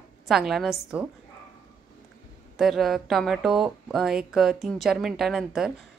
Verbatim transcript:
चांगला नसतो. तर टोमॅटो एक तीन चार मिनटानंतर